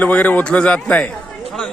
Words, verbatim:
वगैरे ओतलं जात नाही.